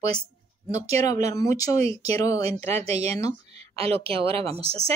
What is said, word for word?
pues no quiero hablar mucho y quiero entrar de lleno a lo que ahora vamos a hacer.